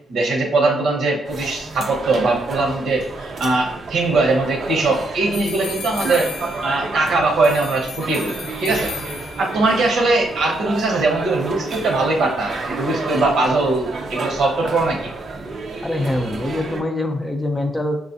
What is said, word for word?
দেশের যে প্রধান প্রধান যে প্রতিস্থাপত্য বা প্রধান যে থিমগুলো, যেমন যে কৃষক, এই জিনিসগুলো কিন্তু আমাদের টাকা বা কয়েনে আমরা ফুটিয়ে দিই, ঠিক আছে? আর তোমার কি আসলে আর কোনো কিছু আছে, যেমন তুমি রুবিক্স কিউবটা ভালোই পারতা, রুবিক্স কিউব বা পাজল এগুলো সলভ করতে পারো নাকি? আরে হ্যাঁ, এই যে তুমি যে এই যে মেন্টাল